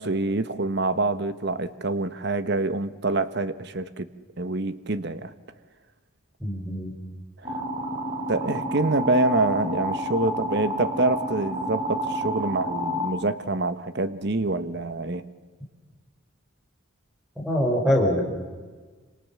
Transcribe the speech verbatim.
يدخل مع بعض يطلع يتكون حاجة، يقوم طلع فجأة شركة وكده يعني. طب احكي لنا بقى يعني عن يعني الشغل. طب إيه، انت بتعرف تظبط الشغل مع المذاكرة مع الحاجات دي ولا ايه؟ اه بحاول يعني.